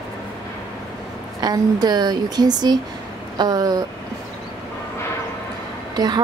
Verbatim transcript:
and uh, you can see uh, the